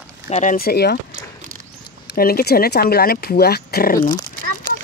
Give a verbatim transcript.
Karen sik ya. Dan iki jane camilane buah ger no.